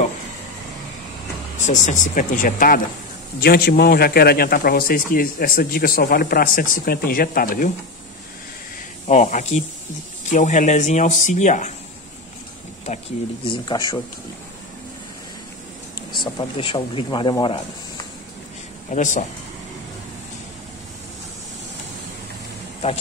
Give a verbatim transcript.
Essa cento e cinquenta injetada. De antemão já quero adiantar para vocês que essa dica só vale para cento e cinquenta injetada, viu? Ó, aqui, aqui é o relézinho auxiliar. Tá aqui, ele desencaixou aqui. Só para deixar o vídeo mais demorado. Olha só.